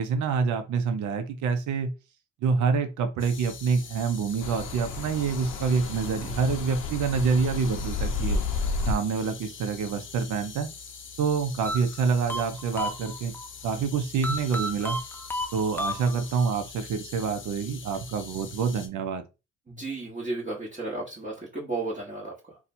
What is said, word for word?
जैसे ना आज आपने समझाया कि कैसे जो हर एक कपड़े की अपनी एक अहम भूमिका होती है, अपना ही एक उसका भी एक नज़रिया हर एक व्यक्ति का नज़रिया भी बदलता है कि ये सामने वाला किस तरह के वस्त्र पहनता है। तो काफ़ी अच्छा लगा आज आपसे बात करके, काफ़ी कुछ सीखने को भी मिला। तो आशा करता हूँ आपसे फिर से बात होएगी। आपका बहुत-बहुत धन्यवाद। जी, मुझे भी काफ़ी अच्छा लगा आपसे बात करके। बहुत-बहुत धन्यवाद आपका।